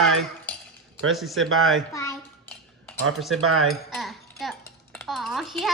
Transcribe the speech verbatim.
Bye. Presley, say bye. Bye. Harper, say bye. Uh, the, aw, she has